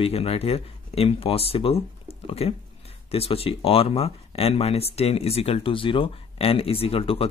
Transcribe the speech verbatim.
we can write here impossible. Okay, त्यसपछि or मा n minus ten is equal to zero, n is equal to